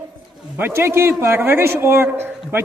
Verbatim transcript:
बच्चे की परवरिश और